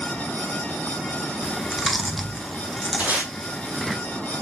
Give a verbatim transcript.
(no speech)